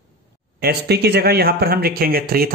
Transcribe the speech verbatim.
SP की जगह यहाँ पर हम लिखेंगे थ्री